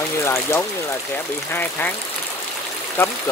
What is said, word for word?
như là giống như là sẽ bị hai tháng cấm cửa.